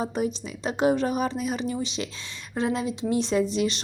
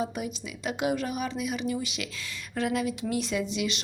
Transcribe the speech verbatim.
Такий вже гарний, гарнющий. Вже навіть місяць зійшов.